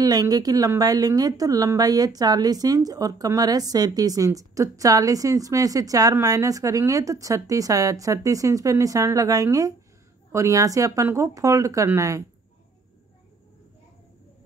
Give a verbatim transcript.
लहंगे की लंबाई लेंगे तो लंबाई है चालीस इंच और कमर है सैंतीस इंच। तो चालीस इंच में से चार माइनस करेंगे तो छत्तीस आया। छत्तीस इंच पे निशान लगाएंगे और यहाँ से अपन को फोल्ड करना है।